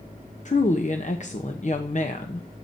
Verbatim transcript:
Truly an excellent young man.